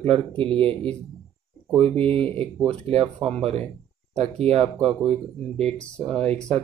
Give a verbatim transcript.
clerk के लिए इस कोई भी एक पोस्ट के लिए आप फॉर्म भरें ताकि आपका कोई डेट्स एक साथ